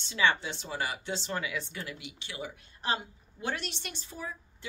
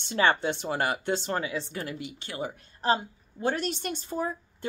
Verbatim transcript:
snap this one up. This one is going to be killer. Um, what are these things for?